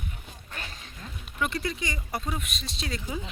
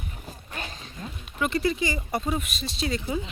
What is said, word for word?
প্রকৃতির কি অপরূপ সৃষ্টি দেখুন।